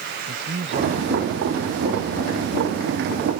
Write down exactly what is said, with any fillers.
This music.